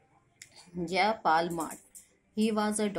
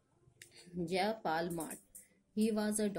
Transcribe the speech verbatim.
Jayapal Math. He was a